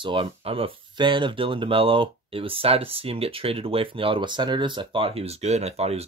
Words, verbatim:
So I'm I'm a fan of Dylan DeMello. It was sad to see him get traded away from the Ottawa Senators. I thought he was good, and I thought he was